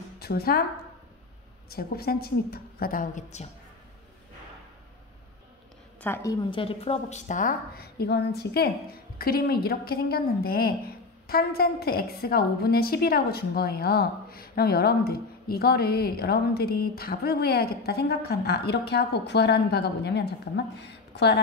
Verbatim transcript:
이십삼 제곱센티미터가 나오겠죠. 자, 이 문제를 풀어봅시다. 이거는 지금 그림이 이렇게 생겼는데 탄젠트 x가 오분의 십이라고 준 거예요. 그럼 여러분들 이거를 여러분들이 답을 구해야겠다 생각하면 아 이렇게 하고 구하라는 바가 뭐냐면 잠깐만 구하라